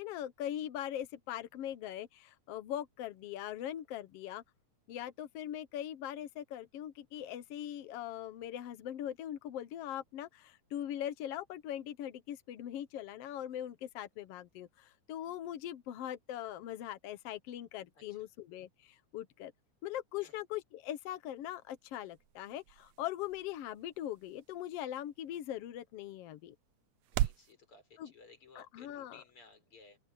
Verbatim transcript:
है ना, कई बार ऐसे पार्क में गए, अ, वॉक कर दिया, रन कर दिया, या तो फिर मैं कई बार ऐसा करती हूँ क्योंकि ऐसे ही अ, मेरे हस्बैंड होते हैं, उनको बोलती हूँ आप ना टू व्हीलर चलाओ पर ट्वेंटी थर्टी की स्पीड में ही चलाना, और मैं उनके साथ में भागती हूँ। तो वो मुझे बहुत अ, मज़ा आता है, साइक्लिंग करती अच्छा। हूँ सुबह उठकर। मतलब कुछ ना कुछ ऐसा करना अच्छा लगता है, और वो मेरी हैबिट हो गई है, तो मुझे अलार्म की भी ज़रूरत नहीं है अभी। नाइस, ये तो काफ़ी तो अच्छी बात है कि वो अ, आपके हाँ। रूटीन में आ गया है।